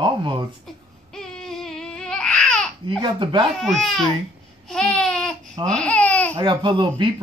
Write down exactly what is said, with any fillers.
Almost. You got the backwards thing. Huh? I got to put a little beeper.